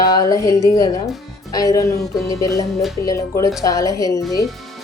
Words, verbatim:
చాలా హెల్దీ కదా, ఐరన్ ఉంటుంది బెల్లంలో, పిల్లలకు కూడా చాలా హెల్దీ.